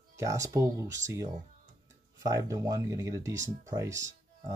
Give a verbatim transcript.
Gospel Lucille. Five to one, you're going to get a decent price.